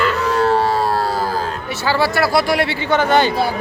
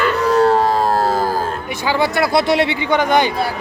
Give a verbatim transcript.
এই ষাঁড় বাচ্চাটা কত হলে বিক্রি করা যায়?